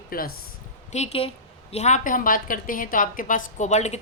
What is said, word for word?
Plus. ठीक है, यहाँ पे हम बात करते हैं तो आपके पास कोबाल्ट